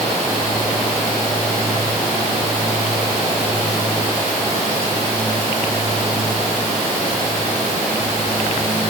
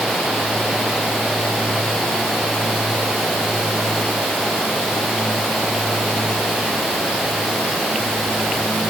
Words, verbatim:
(no speech)